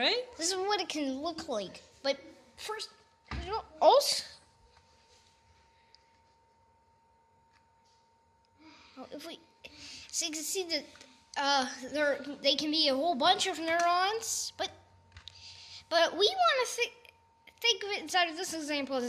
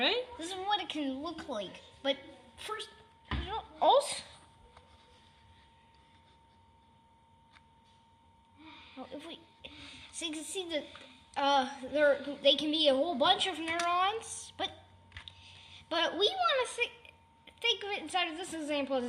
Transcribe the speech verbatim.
Right? This is what it can look like. But first, you know, also, if we see, you can see that uh, there they can be a whole bunch of neurons, but but we want to think think of it inside of this example.